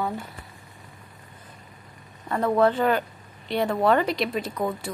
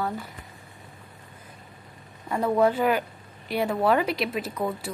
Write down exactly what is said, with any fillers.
on. And the water, yeah, the water became pretty cold too.